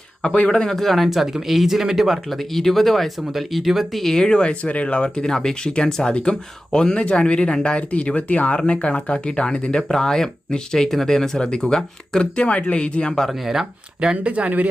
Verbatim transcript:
അപ്പോൾ ഇവിടെ നിങ്ങൾക്ക് കാണാൻ സാധിക്കും ഏജ് ലിമിറ്റ് പറഞ്ഞിട്ടുള്ളത് ഇരുപത് വയസ്സ് മുതൽ ഇരുപത്തി ഏഴ് വയസ്സ് വരെയുള്ളവർക്ക് ഇതിന് അപേക്ഷിക്കാൻ സാധിക്കും. ഒന്ന് ജനുവരി രണ്ടായിരത്തി ഇരുപത്തി ആറിനെ കണക്കാക്കിയിട്ടാണ് ഇതിൻ്റെ പ്രായം നിശ്ചയിക്കുന്നത് എന്ന് ശ്രദ്ധിക്കുക. കൃത്യമായിട്ടുള്ള ഏജ് ഞാൻ പറഞ്ഞു തരാം. രണ്ട് ജനുവരി